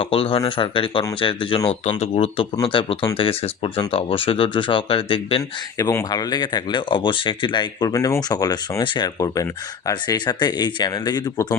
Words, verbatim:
সকল ধরনের সরকারি কর্মচারীদের জন্য অত্যন্ত গুরুত্বপূর্ণ, তাই প্রথম থেকে শেষ পর্যন্ত অবশ্যই ধৈর্য সহকারে দেখবেন এবং ভালো লেগে থাকলে অবশ্যই একটি লাইক করবেন এবং সকলের সঙ্গে শেয়ার করবেন। আর সেই সাথে এই চ্যানেলে যদি প্রথম